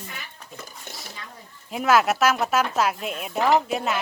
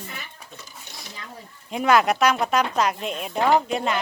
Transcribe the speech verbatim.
เห็นว่ากระตามกระตามตากแดดดอกเดี๋ยวหนา